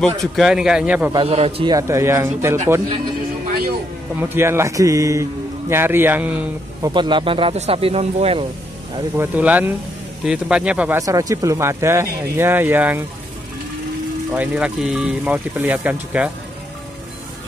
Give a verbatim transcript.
Facebook juga ini kayaknya Bapak Suroji ada yang telepon. Kemudian lagi nyari yang bobot delapan ratus tapi non fuel. Tapi kebetulan di tempatnya Bapak Suroji belum ada, hanya yang oh ini lagi mau diperlihatkan juga.